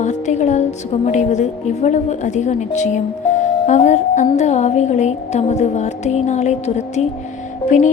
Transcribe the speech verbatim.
வார்த்தைகளால் சுகமடைவது எவ்வளவு அதிக நிச்சயம். அவர் அந்த ஆவிகளை தமது வார்த்தையினாலே துரத்தி பிணி